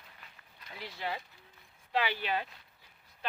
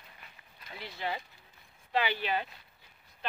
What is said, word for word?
лежать, стоять.